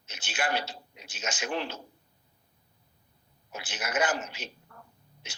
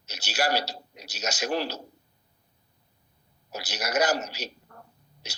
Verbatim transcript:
el gigámetro, el gigasegundo, o el gigagramo, en fin.